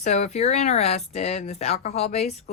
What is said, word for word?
So if you're interested in this alcohol-based glue,